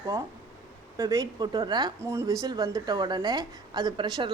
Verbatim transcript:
இப்போ வெயிட் போட்டு வர்றேன். மூணு விசில் வந்துட்ட உடனே அது ப்ரெஷர்